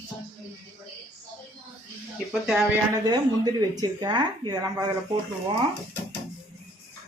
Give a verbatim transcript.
இப்போ தேவையானது முந்திரி வச்சுருக்கேன், இதை நம்ம அதில் போட்டுருவோம்.